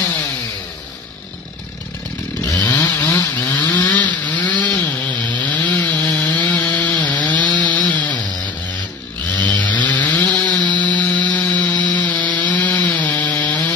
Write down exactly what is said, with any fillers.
(no speech)